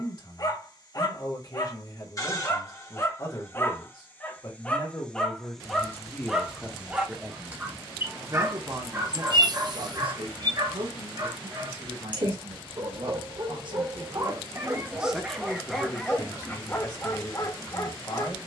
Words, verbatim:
one time, Emma occasionally had relations with other boys, but never wavered in his real preference for Edmund. Vagabond himself saw this statement told me that he considered my estimate to be low, approximately correct. The sexually perverted fantasy was estimated at between five